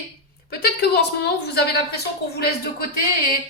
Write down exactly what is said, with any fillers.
Peut-être que vous, en ce moment, vous avez l'impression qu'on vous laisse de côté et